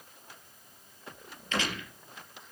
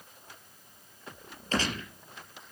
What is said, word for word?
(no speech)